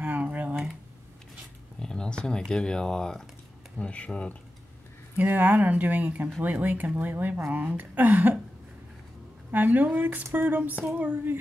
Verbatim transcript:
Oh, really? Yeah, don't seem to give you a lot. I should. Either that or I'm doing it completely, completely wrong. I'm no expert, I'm sorry.